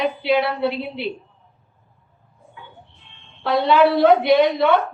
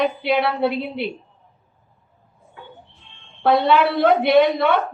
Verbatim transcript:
చేయడం జరిగింది. పల్నాడులో జైల్లో